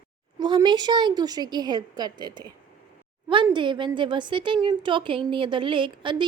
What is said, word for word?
वो हमेशा एक दूसरे की हेल्प करते थे। One day when they were sitting and talking near the lake, a